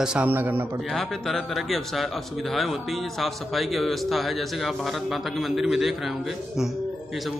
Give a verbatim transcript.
सामना करना पड़ता है। यहाँ पे तरह तरह की असुविधाएं होती हैं। साफ सफाई की व्यवस्था है, जैसे कि आप भारत माता के मंदिर में देख रहे होंगे, ये सब